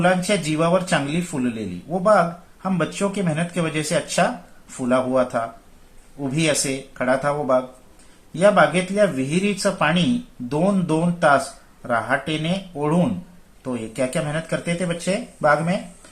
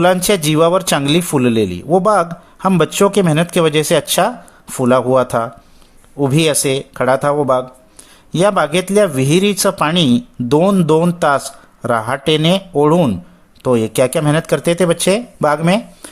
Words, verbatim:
फुलांच्या जीवावर चांगली फुललेली. वो बाग हम बच्चों की मेहनत की वजह से अच्छा फुला हुआ था. उभी असे खडा था वो बाग. या बागेतल्या विहिरीचं पाणी दोन दोन तास रहाटेने ओढून तो ये क्या क्या मेहनत करते थे बच्चे बाग में.